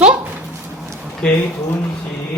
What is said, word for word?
또? 오케이, 좋은 시.